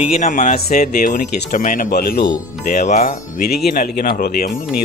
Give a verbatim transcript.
విరిగిన మనసే దేవునికి ఇష్టమైన బలులు. దేవా, విరిగి నలిగిన హృదయం నీ